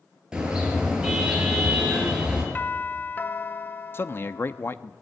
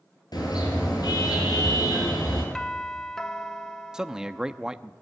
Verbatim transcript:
Suddenly, a great white